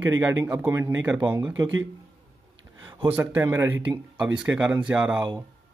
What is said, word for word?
के रिगार्डिंग अब कमेंट नहीं कर पाऊँगा, क्योंकि हो सकता है मेरा हीटिंग अब इसके कारण से आ रहा हो।